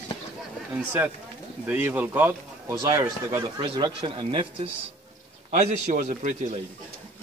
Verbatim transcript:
and Seth, the evil god, Osiris, the god of resurrection, and Nephthys. Isis, she was a pretty lady.